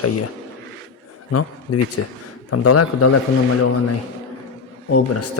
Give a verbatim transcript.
є. Ну, дивіться, там далеко-далеко намальований образ.